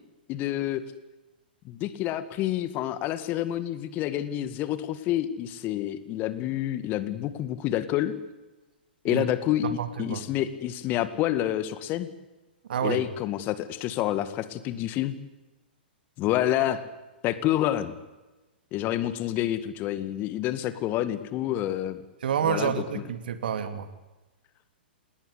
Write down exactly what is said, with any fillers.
Et de, dès qu'il a appris, enfin, à la cérémonie, vu qu'il a gagné zéro trophée, il s'est, il a bu, il a bu beaucoup, beaucoup d'alcool. Et là, d'un coup, il, N'importe il se quoi. met, il se met à poil euh, sur scène. Ah Et là, ouais. il commence à. Je te sors la phrase typique du film. Voilà ta couronne. Et genre, il monte son sgeg et tout, tu vois. Il, il donne sa couronne et tout. euh, C'est vraiment le voilà, genre de donc. truc qui me fait pas rire, moi.